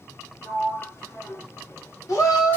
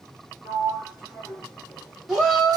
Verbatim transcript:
(no speech)